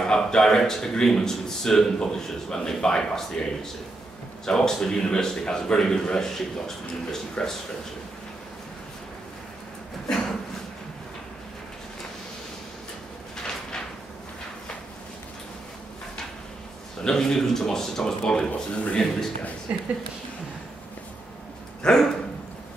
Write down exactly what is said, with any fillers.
have direct agreements with certain publishers when they bypass the agency. So Oxford University has a very good relationship with Oxford University Press, strangely. So nobody knew who Thomas, Thomas Bodley was, and then really in this case. No?